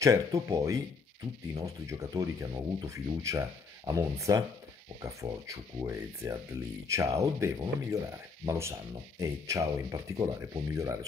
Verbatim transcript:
Certo, poi tutti i nostri giocatori che hanno avuto fiducia a Monza, Okafor, Chukwueze, Adli, Ciao, devono migliorare, ma lo sanno, e Ciao in particolare può migliorare